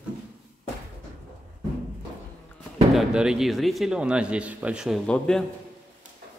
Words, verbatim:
Итак, дорогие зрители, у нас здесь большой лобби.